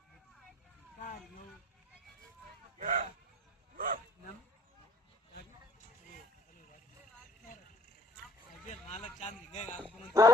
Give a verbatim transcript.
Cá nhiều. Nấm. Biar malah cantik, nggak?